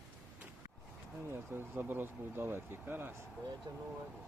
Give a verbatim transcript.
А ні, це заброс був далекий. Карась. Я тягнув один.